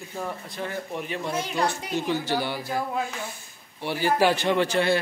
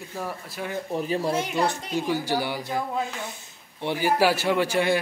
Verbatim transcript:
कितना अच्छा है। और ये हमारा दोस्त बिल्कुल जलाल है और ये इतना अच्छा बच्चा है।